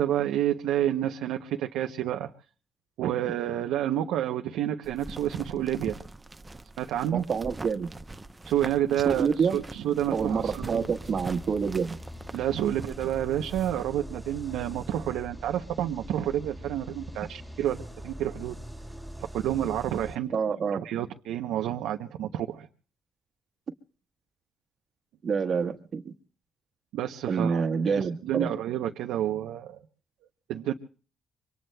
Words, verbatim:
ده بقى ايه، تلاقي الناس هناك في تكاسي بقى. ولا الموقع ودي في هناك هناك سوق اسمه سوق ليبيا، سمعت عنه؟ سمعت عنه جامد. سوق هناك ده سوق ليبيا؟ سوق السوق ده أول مرة في حياتي أسمع عن سوق ليبيا. لا سوق ليبيا ده بقى يا باشا رابط ما بين مطروح وليبيا. انت عارف طبعا مطروح وليبيا الفرق ما بينهم بتاع عشرين كيلو ولا ثلاثين كيلو حدود، فكلهم العرب رايحين اه اه بالعربيات وجايين ومعظمهم قاعدين في مطروح. لا لا لا بس ف كان جامد الدنيا بصراحة. قريبة كده والدنيا